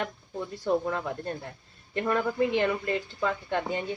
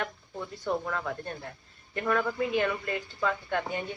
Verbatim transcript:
ਹੋਰ ਵੀ ਸੌ ਗੁਣਾ ਵੱਧ ਜਾਂਦਾ। ਤੇ ਹੁਣ ਆਪਾਂ ਭਿੰਡੀਆਂ ਨੂੰ ਪਲੇਟ 'ਚ ਪਾ ਕੇ ਕਰਦੇ ਹਾਂ ਜੀ